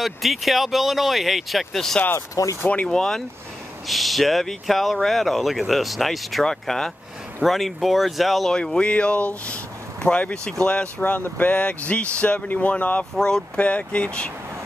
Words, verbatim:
DeKalb, Illinois. Hey, check this out. twenty twenty-one Chevy Colorado. Look at this. Nice truck, huh? Running boards, alloy wheels, privacy glass around the back, Z seventy-one off-road package.